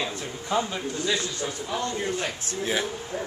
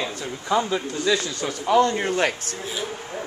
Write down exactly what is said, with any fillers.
It's a recumbent position, so it's all in your legs. Yeah.